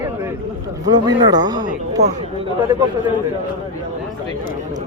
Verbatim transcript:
இவ்வளோ மீனாடா அப்பா.